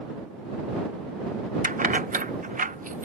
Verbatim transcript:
(no speech)